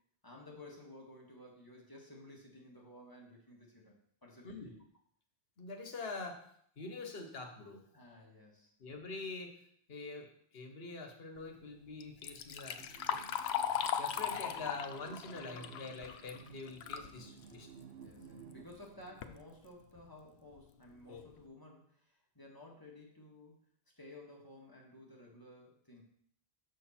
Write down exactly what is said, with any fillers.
I'm the person who are going to work. You're just simply sitting in the home and looking at the children participating. Mm. That is a universal talk, bro. Ah, yes. Every eh, every husband and wife will be faced the definitely at la- once in a life in their lifetime they will face this situation. Yes, yes. Because of that, most of the house, I mean, most of the women, they are not ready to stay on the home and do the regular thing.